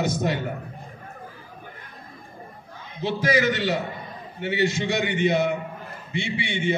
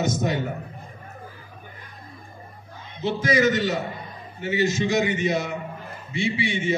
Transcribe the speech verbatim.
ಅರ್ಥ ಇಲ್ಲ, ಗೊತ್ತೇ ಇರೋದಿಲ್ಲ. ನನಗೆ ಶುಗರ್ ಇದೆಯಾ, ಬಿ ಪಿ ಇದೆಯಾ,